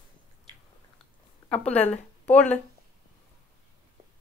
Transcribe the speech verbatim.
அப்போ போடல